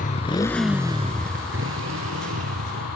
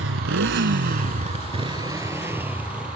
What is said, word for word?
(no speech)